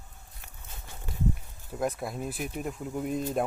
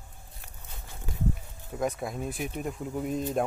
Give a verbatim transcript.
তো গাইস কাহিনী হৈছে এইটো, এতিয়া ফুলকবি